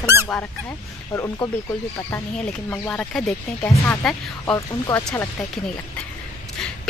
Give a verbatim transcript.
मंगवा रखा है और उनको बिल्कुल भी पता नहीं है, लेकिन मंगवा रखा है। देखते हैं कैसा आता है और उनको अच्छा लगता है कि नहीं लगता है।